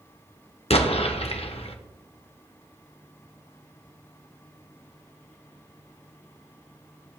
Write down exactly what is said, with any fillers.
(no speech)